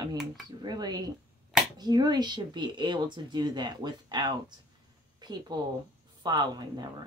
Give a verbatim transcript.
I mean, he really, he really should be able to do that without people following them or